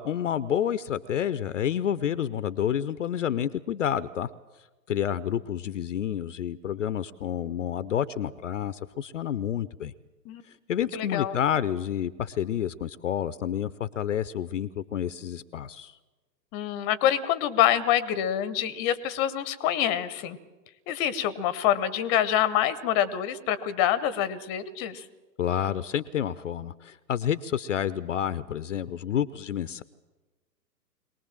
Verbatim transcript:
Uma boa estratégia é envolver os moradores no planejamento e cuidado, tá? Criar grupos de vizinhos e programas como Adote uma Praça funciona muito bem. Hum, que Eventos legal. comunitários e parcerias com escolas também fortalecem o vínculo com esses espaços. Hum, agora, e quando o bairro é grande e as pessoas não se conhecem? Existe alguma forma de engajar mais moradores para cuidar das áreas verdes? Claro, sempre tem uma forma. As redes sociais do bairro, por exemplo, os grupos de mensa-